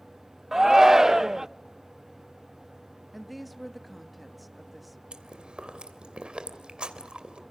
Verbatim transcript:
And these were the contents of this